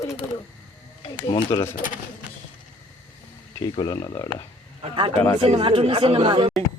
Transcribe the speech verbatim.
মন তোর আছে ঠিক হলো না দাদা।